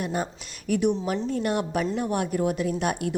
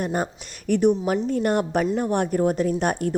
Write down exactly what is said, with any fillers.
ಇದು ಮಣ್ಣಿನ ಬಣ್ಣವಾಗಿರುವುದರಿಂದ ಇದು